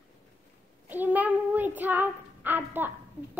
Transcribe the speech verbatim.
You remember we talked at the